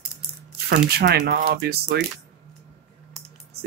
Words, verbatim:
From China, obviously.